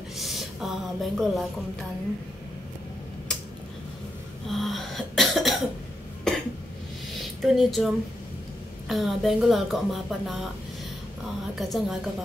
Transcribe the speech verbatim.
uh, bạn gọi là công tan tôi ni chum bạn gọi là có mà pana cả chẳng ai cả